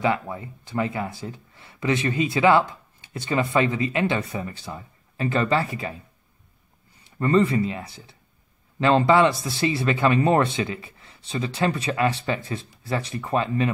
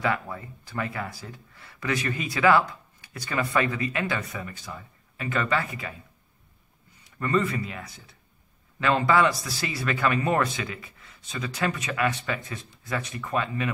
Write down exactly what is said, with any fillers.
that way to make acid. But as you heat it up, it's going to favour the endothermic side and go back again, removing the acid. Now on balance, the seas are becoming more acidic, so the temperature aspect is, is actually quite minimal.